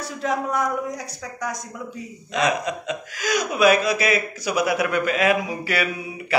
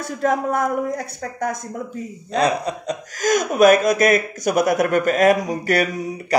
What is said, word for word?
sudah melalui ekspektasi melebihi. Ya. Baik, oke, Sobat Ether B P N, mungkin